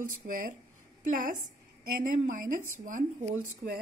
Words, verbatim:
square plus nm minus one whole square